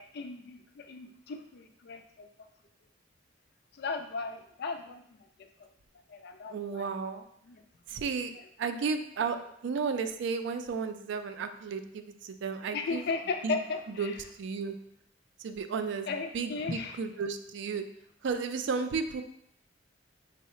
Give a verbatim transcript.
in, regret, in deep regret of what you did. So that's why that's one thing that just comes to my head, and that's why Wow. yes, See, I give out, you know, when they say when someone deserves an accolade, give it to them. I give big kudos to you. To be honest, thank big, you. big kudos to you. Because if it's some people